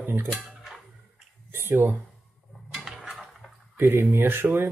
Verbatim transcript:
Все перемешиваем.